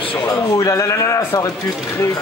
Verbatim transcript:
Ouh là là là là, ça aurait pu être très...